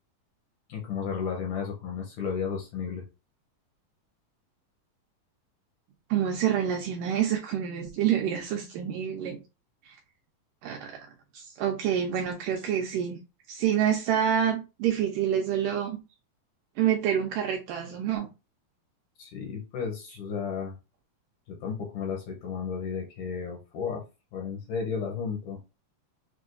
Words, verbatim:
¿Y cómo se relaciona eso con un estilo de vida sostenible? ¿Cómo se relaciona eso con un estilo de vida sostenible? Ah, ok, bueno, creo que sí. Sí, no está difícil, es solo meter un carretazo, ¿no? Sí, pues, o sea, yo tampoco me la estoy tomando así de que, "Fua, fue en serio el asunto".